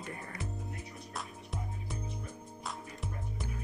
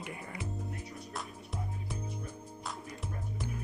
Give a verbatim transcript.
to her.